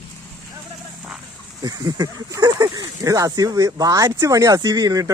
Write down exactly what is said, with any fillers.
As if വാരിച്ച് പണി as if ചെയ്യുന്നു കേട്ടോ.